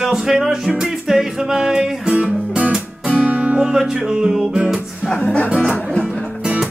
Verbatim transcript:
Zelfs geen alsjeblieft tegen mij, omdat je een lul bent.